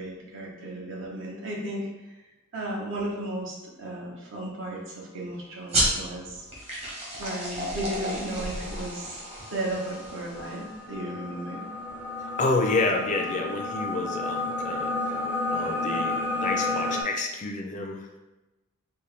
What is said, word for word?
with character development. I think uh, one of the most uh, fun parts of Game of Thrones was when we didn't know if he was dead or, or alive. Do you remember? Oh yeah, yeah, yeah. When he was um kind of um the Night's Watch executing him.